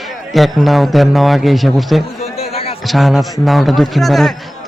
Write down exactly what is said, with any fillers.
এক নাও দেড় নাও আগে এসে পড়ছে। শাহনাজ নাওটা দক্ষিণ পাড়ের